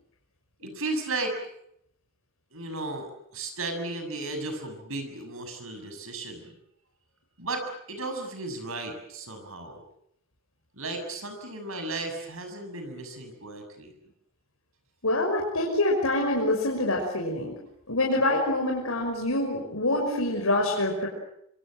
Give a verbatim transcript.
It feels like, you know, standing at the edge of a big emotional decision. But it also feels right somehow. Like something in my life hasn't been missing quietly. Well, take your time and listen to that feeling. When the right moment comes, you won't feel rushed or